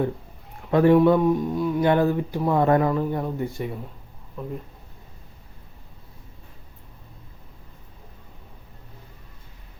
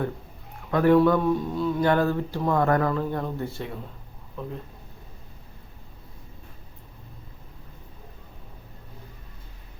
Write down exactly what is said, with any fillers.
വരും. അപ്പോൾ അതിനു മുമ്പ് ഞാനത് വിറ്റ് മാറാനാണ് ഞാൻ ഉദ്ദേശിച്ചേക്കുന്നത്. ഓക്കെ,